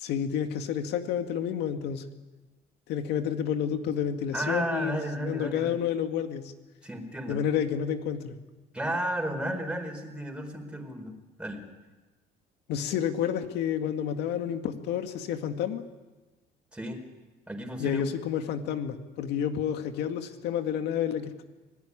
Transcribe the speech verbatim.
Sí, tienes que hacer exactamente lo mismo entonces. Tienes que meterte por los ductos de ventilación y Ah, ir dale, dale, asesinando a cada dale. uno de los guardias, Sí, de entiendo. manera de que no te encuentren. Claro, dale, dale, sí, tiene todo el sentido del mundo. Dale. No sé si recuerdas que cuando mataban a un impostor se hacía fantasma. Sí, aquí Ya, funciona yo soy igual. como el fantasma, porque yo puedo hackear los sistemas de la nave en la que estoy.